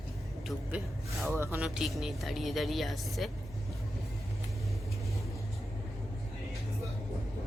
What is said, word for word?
ঢুকবে, তাও এখনো ঠিক নেই, দাঁড়িয়ে দাঁড়িয়ে আসছে।